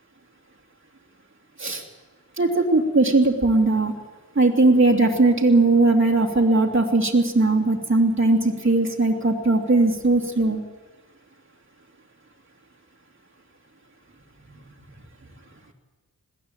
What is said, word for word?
That's a good question to ponder. I think we are definitely more aware of a lot of issues now, but sometimes it feels like our progress is so slow.